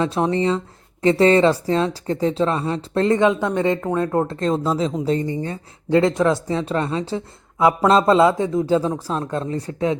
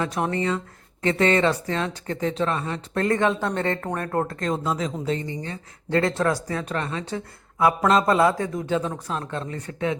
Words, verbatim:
ਚਾਹੁੰਦੀ ਹਾਂ ਕਿਤੇ ਰਸਤਿਆਂ 'ਚ ਕਿਤੇ ਚੁਰਾਹਾਂ 'ਚ। ਪਹਿਲੀ ਗੱਲ ਤਾਂ ਮੇਰੇ ਟੂਣੇ ਟੁੱਟ ਕੇ ਉੱਦਾਂ ਦੇ ਹੁੰਦੇ ਹੀ ਨਹੀਂ ਹੈ ਜਿਹੜੇ ਚੁਰਸਤਿਆਂ ਚੁਰਾਹਾਂ 'ਚ ਆਪਣਾ ਭਲਾ ਅਤੇ ਦੂਜਾ ਦਾ ਨੁਕਸਾਨ ਕਰਨ ਲਈ ਸਿੱਟਿਆ